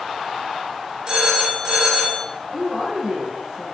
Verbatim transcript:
Who are you?